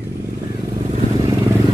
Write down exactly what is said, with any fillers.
(no speech)